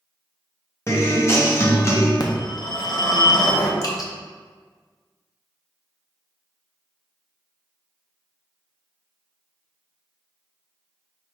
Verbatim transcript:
(no speech)